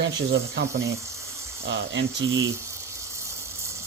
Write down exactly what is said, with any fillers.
branches of the company, uh, M T E,